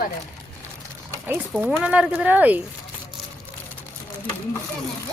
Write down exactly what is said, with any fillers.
Spoon எல்லாம் இருக்குதுடா.